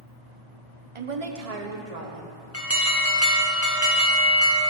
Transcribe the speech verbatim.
And when they tired of driving,